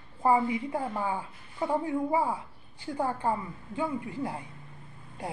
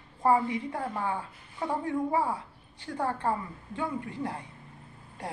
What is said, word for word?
ความดีที่ได้มาก็ทำให้รู้ว่าชะตากรรมย่อมอยู่ที่ไหน